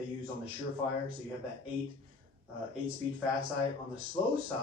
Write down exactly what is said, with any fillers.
they use on the Surefire. So you have that eight, uh, eight speed fast side. On the slow side,